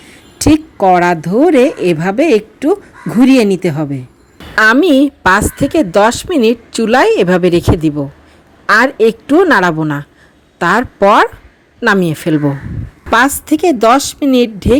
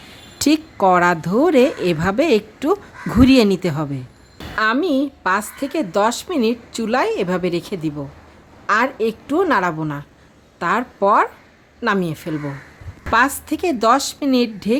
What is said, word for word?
ঠিক কড়া ধরে এভাবে একটু ঘুরিয়ে নিতে হবে। আমি পাঁচ থেকে দশ মিনিট চুলায় এভাবে রেখে দিব, আর একটু নাড়াবো না, তারপর নামিয়ে ফেলবো। পাঁচ থেকে দশ মিনিট ঢেকে